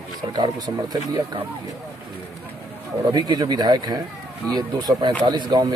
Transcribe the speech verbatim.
सरकार को समर्थन दिया, काम किया। और अभी के जो विधायक हैं, ये दो सौ पैंतालीस गाँव में